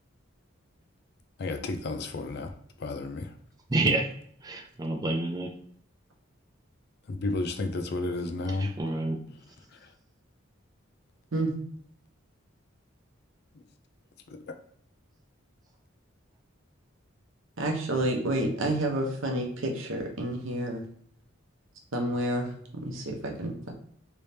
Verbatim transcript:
I got teeth on this photo now. It's bothering me. Yeah. I don't blame you there. And people just think that's what it is now. Right. Hmm. Actually, wait, I have a funny picture in here somewhere. Let me see if I can find